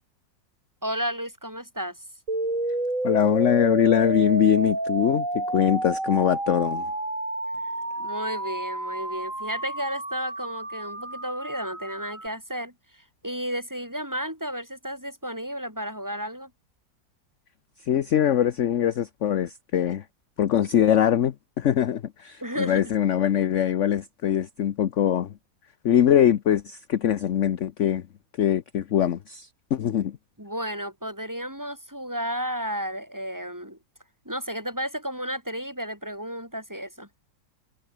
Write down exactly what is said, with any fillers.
Hola Luis, ¿cómo estás? Hola, hola Gabriela, bien, bien. ¿Y tú? ¿Qué cuentas? ¿Cómo va todo? Muy bien, muy bien. Fíjate que ahora estaba como que un poquito aburrida, no tenía nada que hacer y decidí llamarte a ver si estás disponible para jugar algo. Sí, sí, me parece bien. Gracias por este, por considerarme. Me parece una buena idea. Igual estoy este, un poco libre y pues, ¿qué tienes en mente? ¿Qué, qué, qué jugamos? Bueno, podríamos jugar, em, no sé, ¿qué te parece como una trivia de preguntas y eso?